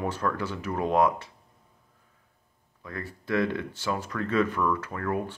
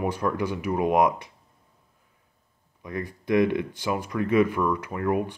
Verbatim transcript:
most part, it doesn't do it a lot. Like I said, it sounds pretty good for twenty year olds.